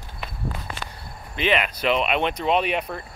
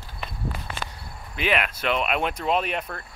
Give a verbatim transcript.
But yeah, so I went through all the effort